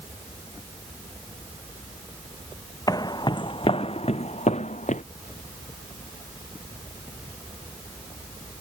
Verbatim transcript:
(no speech)